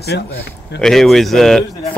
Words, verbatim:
sat there. We're here with uh,